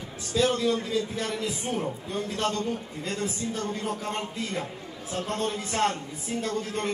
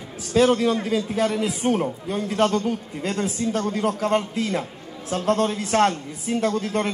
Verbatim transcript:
Spero di non dimenticare nessuno, vi ho invitato tutti, vedo il sindaco di Roccavaldina, Salvatore Visalli, il sindaco di Torre